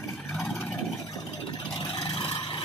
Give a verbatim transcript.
(no speech)